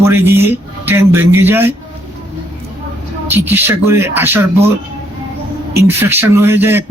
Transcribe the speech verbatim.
পরে গিয়ে ট্যাঙ্ক ভেঙে যায়। চিকিৎসা করে আসার পর ইনফেকশন হয়ে যায়।